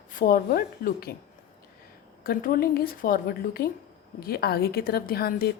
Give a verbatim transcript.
forward looking, controlling is forward looking, ये आगे की तरफ ध्यान देता